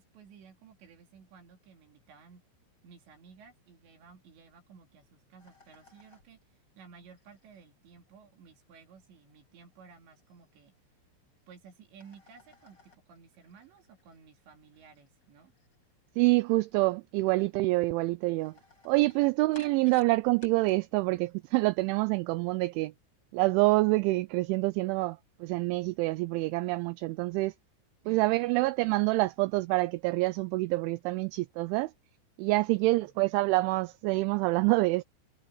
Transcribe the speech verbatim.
pues diría como que de vez en cuando que me invitaban mis amigas y ya iba, y ya iba como que a sus casas, pero sí yo creo que la mayor parte del tiempo mis juegos y mi tiempo era más como que pues así en mi casa con tipo con mis hermanos o con mis familiares, ¿no? Sí, justo, igualito yo, igualito yo. Oye, pues estuvo bien lindo hablar contigo de esto porque justo lo tenemos en común de que las dos de que creciendo siendo pues en México y así porque cambia mucho. Entonces, pues a ver, luego te mando las fotos para que te rías un poquito porque están bien chistosas. Y ya si quieres después hablamos, seguimos hablando de esto.